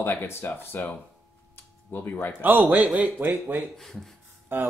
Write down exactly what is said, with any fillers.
all that good stuff. So we'll be right back. Oh, wait, wait, wait, wait. uh,